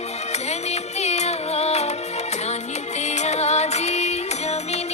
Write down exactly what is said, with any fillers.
জানিতে জানিতে আজি